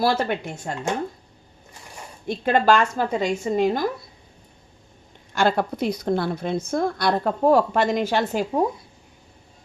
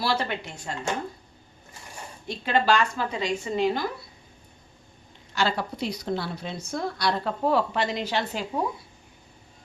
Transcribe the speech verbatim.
మూత పెట్టేసేద్దాం. ఇక్కడ బాస్మతి రైస్ నేను అరకప్పు తీసుకున్నాను ఫ్రెండ్స్. అరకప్పు ఒక పది నిమిషాల సేపు